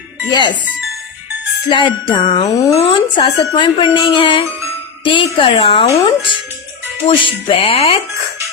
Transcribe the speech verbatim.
Yes. Slide down. साथ साथ poem पढ़ने हैं. Take a round. Push back.